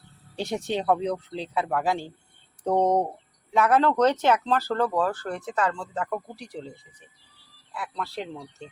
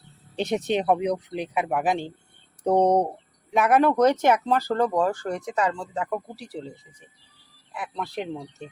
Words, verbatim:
এসেছে hobby of সুলেখার বাগানে। তো লাগানো হয়েছে এক মাস হলো, বয়স হয়েছে, তার মধ্যে দেখো গুটি চলে এসেছে এক মাসের মধ্যে।